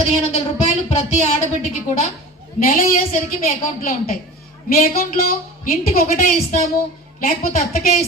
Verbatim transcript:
పదిహేను వందల రూపాయలు ప్రతి ఆడబిడ్డకి కూడా నెల అయ్యేసరికి మీ అకౌంట్ లో ఉంటాయి. మీ అకౌంట్ లో ఇంటికి ఒకటే ఇస్తాము, లేకపోతే అత్తకే